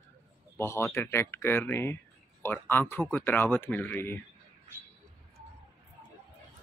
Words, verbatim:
बहुत अट्रैक्ट कर रहे हैं और आँखों को तरावत मिल रही है।